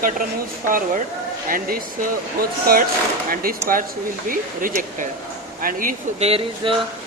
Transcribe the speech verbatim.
Cutter moves forward and this uh, both cuts and these parts will be rejected, and if there is a